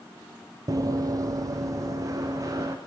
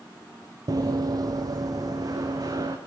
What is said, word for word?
(no speech)